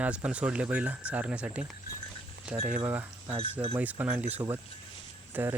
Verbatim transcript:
आज पण सोडले बैल चारण्यासाठी. तर हे बघा आज म्हैस पण आणली सोबत. तर